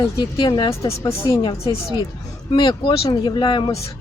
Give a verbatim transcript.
Дітки нести спасіння в цей світ. Ми кожен являємось